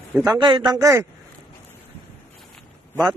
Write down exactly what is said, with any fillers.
Yung tangke, yung tangke. Bat